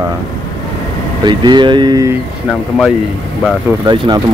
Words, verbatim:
រីករាយឆ្នាំថ្មីបាទសួស្តីឆ្នាំថ្មី